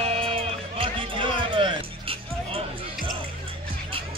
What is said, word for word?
Bucky Good.